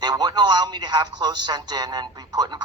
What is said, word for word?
They wouldn't allow me to have clothes sent in and be put in